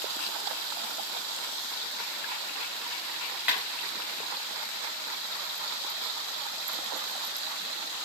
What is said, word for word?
(no speech)